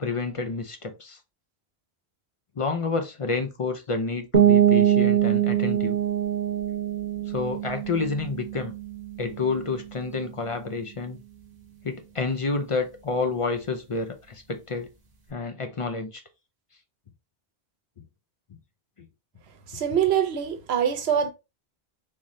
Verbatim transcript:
prevented missteps. Long hours reinforce the need to be patient and attentive. So, active listening became a tool to strengthen collaboration. It ensured that all voices were respected and acknowledged. Similarly, I saw